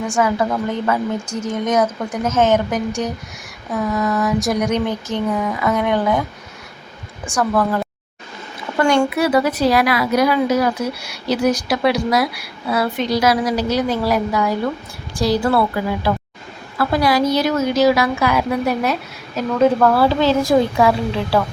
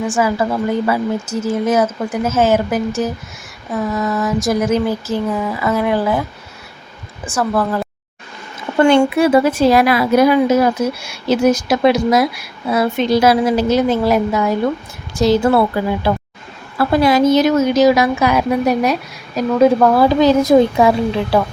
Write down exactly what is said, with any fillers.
സാധനം നമ്മൾ ഈ ബൺ മെറ്റീരിയൽ, അതുപോലെ തന്നെ ഹെയർ ബാൻഡ്, ജ്വല്ലറി മേക്കിങ്, അങ്ങനെയുള്ള സംഭവങ്ങൾ. അപ്പോൾ നിങ്ങൾക്ക് ഇതൊക്കെ ചെയ്യാൻ ആഗ്രഹമുണ്ട്, അത് ഇത് ഇഷ്ടപ്പെടുന്ന ഫീൽഡാണെന്നുണ്ടെങ്കിൽ നിങ്ങൾ എന്തായാലും ചെയ്ത് നോക്കണം കേട്ടോ. അപ്പോൾ ഞാൻ ഈ ഒരു വീഡിയോ ഇടാൻ കാരണം തന്നെ എന്നോട് ഒരുപാട് പേര് ചോദിക്കാറുണ്ട് കേട്ടോ.